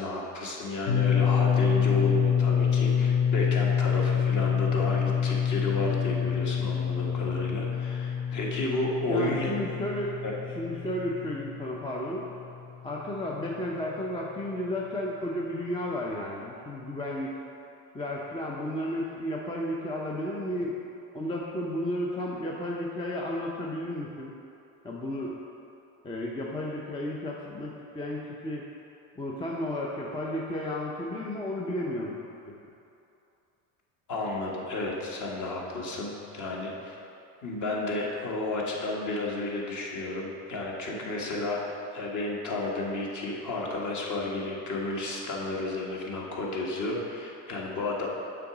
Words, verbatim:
Haklısın yani öyle A D C olmuyor tabii ki. Backend tarafı filan da daha gidecek yeri var diye görüyorsun anladığım kadarıyla. Peki bu oyun... Yani şimdi şöyle, şimdi şöyle söyleyeyim sana pardon. Arka taraf, backend arka taraf deyince zaten koca bir dünya var yani. Şimdi güvenlikler filan bunların hepsini yapay zeka alabilir mi? Ondan sonra bunları tam yapay zekaya anlatabilir misin? Ya bunu e, yapay zekayı ilk yapmak isteyen kişi bunu tam olarak yapay zekayı anlatabilir mi? Onu bilemiyorum. Anladım. Evet, sen de haklısın. Yani ben de o açıdan biraz öyle düşünüyorum. Yani çünkü mesela e, benim tanıdığım bir iki arkadaş var yine gömülü sistemler üzerine falan kod yazıyor. Yani bu adam